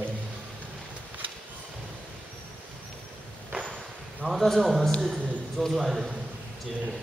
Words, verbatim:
然后这是我们试纸做出来的结果。